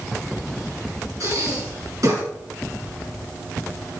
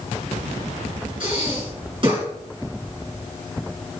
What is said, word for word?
(no speech)